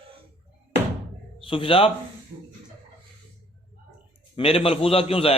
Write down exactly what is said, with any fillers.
सूफी साहब मेरे मलफूजा क्यों ज़ाया